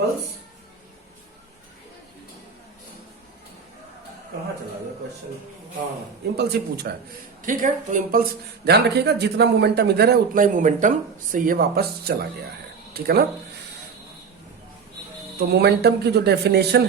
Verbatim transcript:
कहाँ चला गया क्वेश्चन? हाँ, इम्पल्स ही पूछा है। ठीक है, तो इम्पल्स ध्यान रखिएगा, जितना मोमेंटम इधर है उतना ही मोमेंटम से ये वापस चला गया है। ठीक है ना? तो मोमेंटम की जो डेफिनेशन